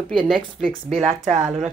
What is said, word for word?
Netflix bila talo